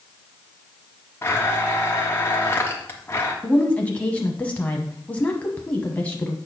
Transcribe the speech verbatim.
The woman's education at this time was not complete unless she could